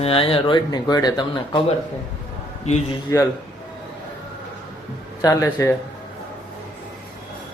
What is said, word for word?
અહીંયા રોહિતની ઘોડે તમને ખબર છે યુઝ્યુઅલ ચાલે છે